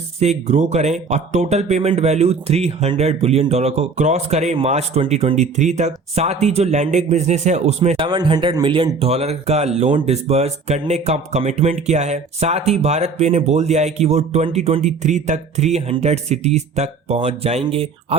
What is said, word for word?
से ग्रो करें और टोटल पेमेंट वैल्यू तीन सौ बिलियन डॉलर को क्रॉस करे मार्च ट्वेंटी ट्वेंटी थ्री तक। साथ ही जो लैंडिंग बिजनेस है उसमें सात सौ मिलियन डॉलर का लोन डिसबर्स करने का कमिटमेंट किया है। साथ ही भारत पे ने बोल दिया है कि वो ट्वेंटी ट्वेंटी थ्री तक तीन सौ सिटीज तक पहुंच जाएंगे।